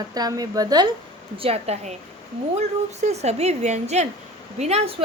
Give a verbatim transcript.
मात्रा में बदल जाता है। मूल रूप से सभी व्यंजन बिना